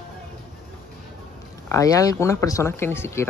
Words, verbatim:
Hay algunas personas que ni siquiera